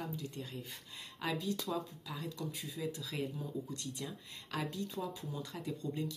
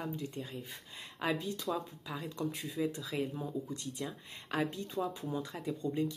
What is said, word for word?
Femme de tes rêves. Habille-toi pour paraître comme tu veux être réellement au quotidien. Habille-toi pour montrer à tes problèmes